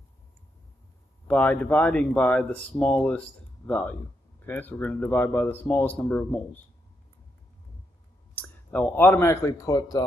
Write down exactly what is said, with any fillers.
by dividing by the smallest value. Okay, so we're going to divide by the smallest number of moles. That will automatically put uh,